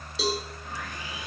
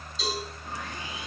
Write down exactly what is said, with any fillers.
(no speech)